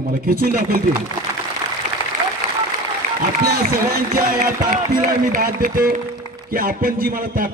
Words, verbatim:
मला खेचून दाखवते. आपल्या सगळ्यांच्या या ताकदीला मी दाद देतो की आपण जी मला